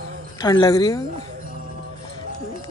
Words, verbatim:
ठंड लग रही है।